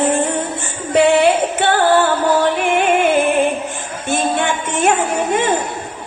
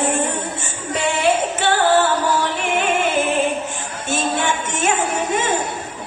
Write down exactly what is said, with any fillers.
Beka molek ingat ya